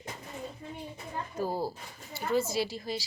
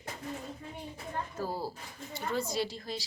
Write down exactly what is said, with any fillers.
তো রোজ রেডি হয়ে